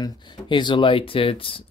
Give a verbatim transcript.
He's delighted.